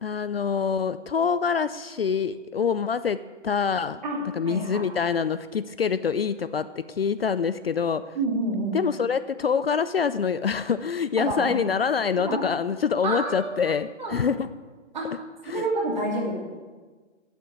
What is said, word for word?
あの、唐辛子を混ぜた、なんかあ、はいはい。水みたいなの吹きつけるといいとかって聞いたんですけど、うんうんうん。でもそれって唐辛子味のあ野菜にならないのとか、あのちょっとあ、思っちゃって。ああ、それで多分大丈夫。